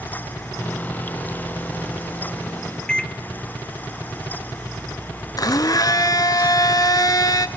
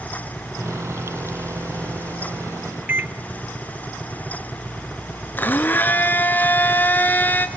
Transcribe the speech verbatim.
(no speech)